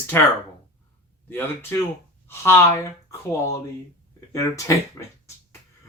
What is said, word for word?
terrible. The other two, high quality entertainment.